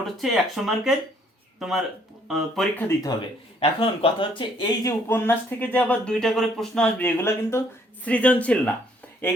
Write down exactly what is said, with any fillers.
হচ্ছে একশো মার্কের তোমার পরীক্ষা দিতে হবে। এখন কথা হচ্ছে এই যে উপন্যাস থেকে যে আবার দুইটা করে প্রশ্ন আসবে, এগুলো কিন্তু সৃজনশীল না।